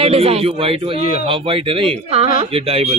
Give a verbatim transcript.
Design जो white ये half white है ना, ये हाँ हाँ। ये डाई